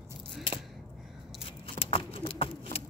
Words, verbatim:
(no speech)